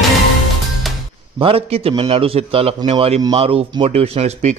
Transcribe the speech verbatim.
भारत की तमिलनाडु से ताल्लुक़ रखने वाली मारूफ मोटिवेशनल स्पीकर